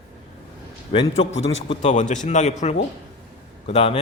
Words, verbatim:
왼쪽 부등식부터 먼저 신나게 풀고 그 다음에